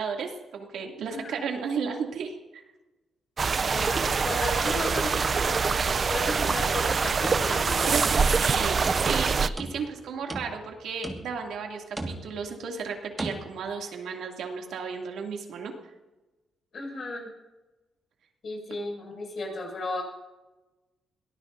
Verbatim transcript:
como que la sacaron adelante. Sí, y siempre es como raro porque daban de varios capítulos, entonces se repetía como a dos semanas, ya uno estaba viendo lo mismo, ¿no? Mhm. Sì, sì, mi sento però